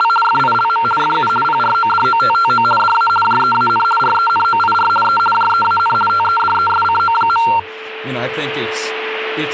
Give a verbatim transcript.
you know, the thing is, you're going to have to get that thing off real, real quick because there's a lot of guys going to be coming after you over there too. So, you know, I think it's it's